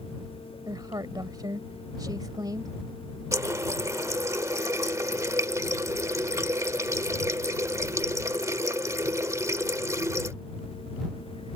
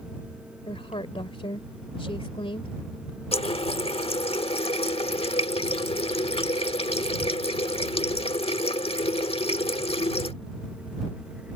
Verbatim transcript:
Her heart doctor, she exclaimed.